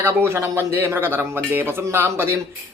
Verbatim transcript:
Bhushanam వందే మృగధరం వందే పశున్నాం పదిం